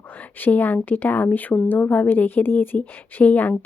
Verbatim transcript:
সেই আংটিটা আমি সুন্দরভাবে রেখে দিয়েছি। সেই আংটি